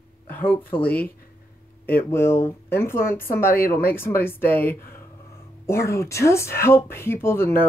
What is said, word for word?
hopefully it will influence somebody, it'll make somebody's day, or it'll just help people to know